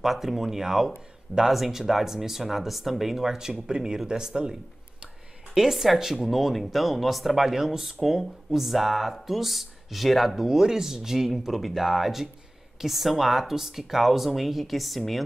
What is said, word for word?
patrimonial das entidades mencionadas também no artigo primeiro desta lei. Esse artigo nono, então, nós trabalhamos com os atos geradores de improbidade, que são atos que causam enriquecimento